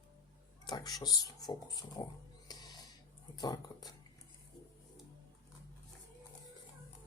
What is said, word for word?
Так, що з фокусом? О, отак от.